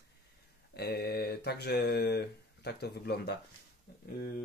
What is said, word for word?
Także tak to wygląda.